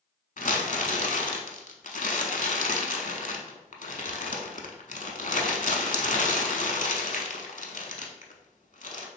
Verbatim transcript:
(no speech)